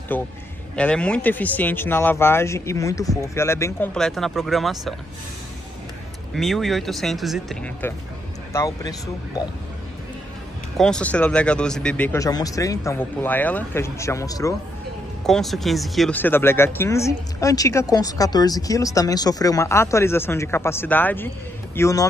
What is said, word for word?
Ela é muito eficiente na lavagem e muito fofa. Ela é bem completa na programação. mil e oitocentos e trinta. Tá o preço bom. Com Sociedade W H doze B B que eu já mostrei, então vou pular ela, que a gente já mostrou. Consul quinze quilos C W H quinze. Antiga Consul quatorze quilos, também sofreu uma atualização de capacidade. E o nome